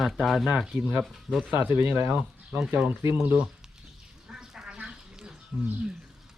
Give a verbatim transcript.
หน้าตาน่ากินครับรสชาติจะเป็นยังไงเอาลองเจ้าลองซิมมึงดูหน้าตาน่ากินอืม